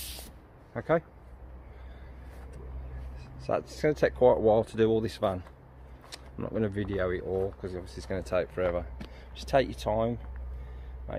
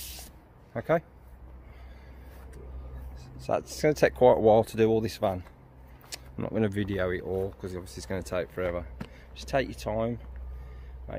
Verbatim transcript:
Okay, so it's going to take quite a while to do all this van. I'm not going to video it all because obviously it's going to take forever. Just take your time.